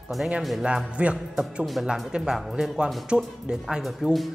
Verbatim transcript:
Còn anh em để làm việc, tập trung về làm những cái bảng liên quan một chút đến iGPU